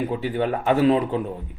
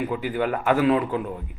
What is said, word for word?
ಕೊಟ್ಟಿದ್ದೀವಲ್ಲ ಅದನ್ನು ನೋಡ್ಕೊಂಡು ಹೋಗಿ.